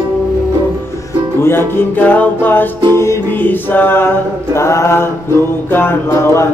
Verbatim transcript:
Ku yakin kau pasti bisa taklukkan lawan